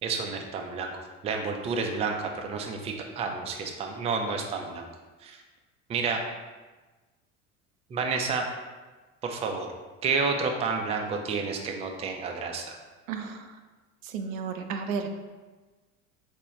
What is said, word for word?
Eso no es pan blanco. La envoltura es blanca, pero no significa, ah, no, sí es pan. No, no es pan blanco. Mira, Vanessa, por favor, ¿qué otro pan blanco tienes que no tenga grasa? Ah, señor, a ver,